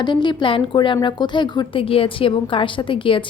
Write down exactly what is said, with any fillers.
suddenly plan করে আমরা কোথায় ঘুরতে গিয়েছি এবং কার সাথে গিয়েছি